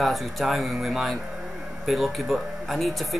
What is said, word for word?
As with timing, we might be lucky, but I need to finish.